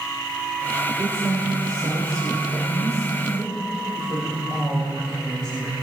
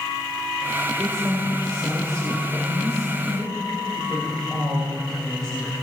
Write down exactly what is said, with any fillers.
It's